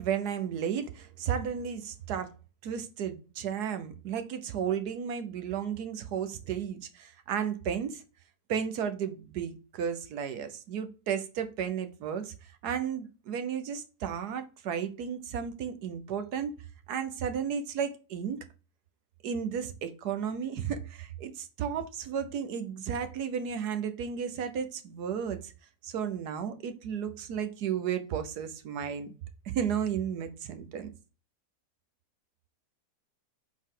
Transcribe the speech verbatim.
When I'm late, suddenly start twisted jam like it's holding my belongings hostage. And pens? Pens are the biggest liars. You test a pen, it works, and when you just start writing something important, and suddenly it's like ink in this economy. It stops working exactly when your handwriting is at its worst. So now it looks like you were possessed mind, you know, in mid sentence.